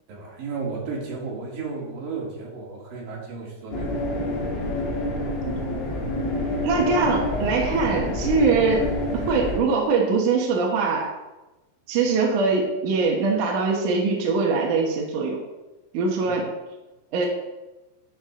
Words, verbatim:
对吧？因为我对结果，我就我都有结果，我可以拿结果去做对比。那这样来看，其实会如果会读心术的话，其实和也能达到一些预知未来的一些作用，比如说，呃。